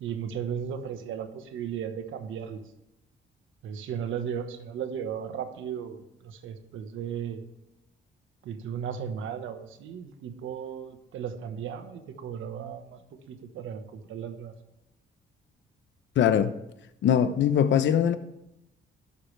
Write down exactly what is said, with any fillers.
y muchas veces ofrecía la posibilidad de cambiarlas. Entonces, si uno las lleva, si uno las llevaba rápido, no sé, después de, de una semana o así, el tipo te las cambiaba y te cobraba más poquito para comprar las nuevas. Claro. No, mi papá sí era de